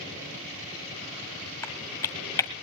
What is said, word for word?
(no speech)